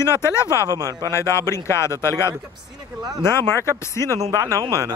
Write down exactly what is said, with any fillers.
E nós até levava, mano, pra nós dar uma brincada, tá ligado? Marca a piscina aqui lá. Não, marca a piscina, não dá não, mano.